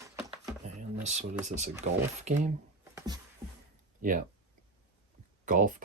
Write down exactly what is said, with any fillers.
And this, what is this, a golf game? Yeah, golf